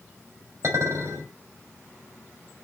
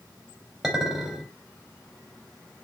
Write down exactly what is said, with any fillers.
(no speech)